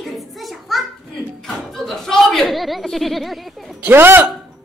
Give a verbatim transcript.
跟紫色小花。嗯，看我做个烧饼。停！